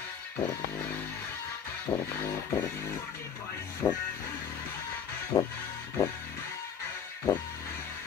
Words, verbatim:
(no speech)